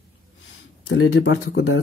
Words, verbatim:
তাহলে এটির পার্থক্য দ্বারা